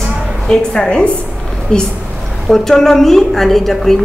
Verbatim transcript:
Excellence is autonomy and entrepreneurship.